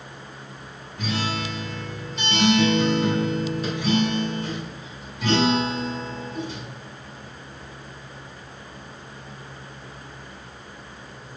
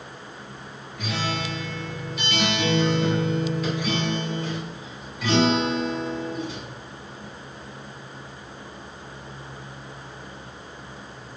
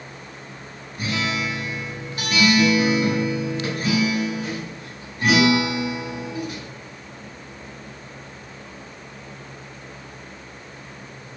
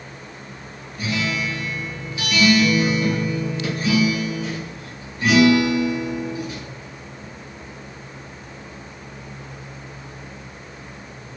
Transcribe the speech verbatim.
(no speech)